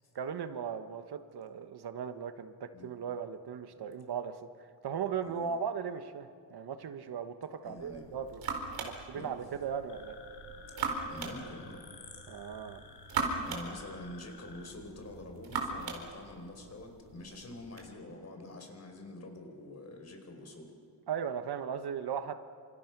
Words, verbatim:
كمان الماتشات زمان اللي هو كان التاك تيم اللي هو يبقى الاتنين مش طايقين بعض اصلا. طب هما بيبقوا مع بعض ليه؟ مش فاهم يعني الماتش مش بيبقى متفق عليه اللي هو بيبقوا محسوبين على كده يعني ولا ايه؟ اه مثلا جيكا وسودو طلعوا ضربوهم في الماتش دوت مش عشان هم عايزين يبقوا مع بعض، لا عشان عايزين يضربوا جيكا وسودو. ايوه انا فاهم، انا قصدي اللي هو حتى